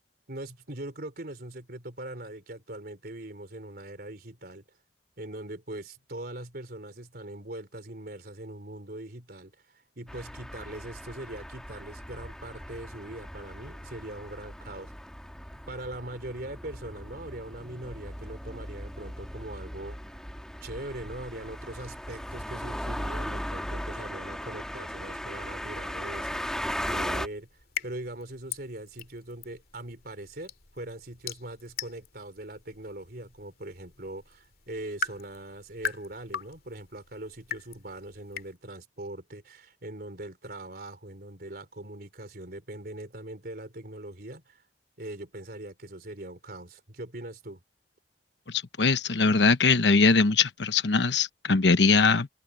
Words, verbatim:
No es, yo creo que no es un secreto para nadie que actualmente vivimos en una era digital en donde pues todas las personas están envueltas, inmersas en un mundo digital y pues quitarles esto sería quitarles gran parte de su vida. Para mí sería un gran caos. Para la mayoría de personas, ¿no? Habría una minoría que lo tomaría de pronto como algo chévere, ¿no? Habrían otros aspectos que surgirían, de pronto empezarían a conectarse más con la naturaleza, leer, pero digamos esos serían sitios donde a mi parecer fueran sitios más desconectados de la tecnología, como por ejemplo eh, zonas eh, rurales, ¿no? Por ejemplo acá los sitios urbanos en donde el transporte, en donde el trabajo, en donde la comunicación depende netamente de la tecnología, eh, yo pensaría que eso sería un caos. ¿Qué opinas tú? Por supuesto, la verdad que la vida de muchas personas cambiaría